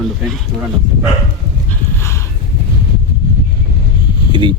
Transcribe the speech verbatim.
Friends చూడండి. ఇది